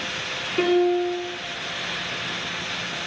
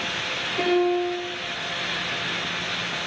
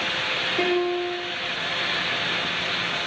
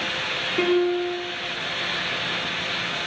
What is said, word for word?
(no speech)